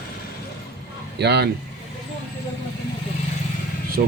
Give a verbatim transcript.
Yan.